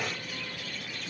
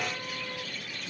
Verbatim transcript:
(no speech)